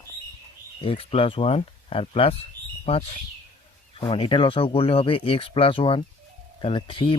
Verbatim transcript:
x plus one আর plus পাঁচ সমান এটা লসাগু করলে হবে এক্স প্লাস ওয়ান, তাহলে থ্রি